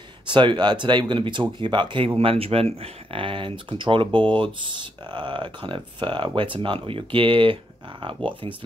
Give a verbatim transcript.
So uh, today we're going to be talking about cable management and controller boards, uh, kind of uh, where to mount all your gear, uh, what things to